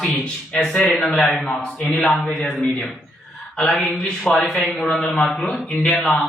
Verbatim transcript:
Each, SA రెండు వందల యాభై marks, any language as medium. అలాగే ఇంగ్లీష్ క్వాలిఫైయింగ్ మూడు వందల మార్కులు, ఇండియన్ లా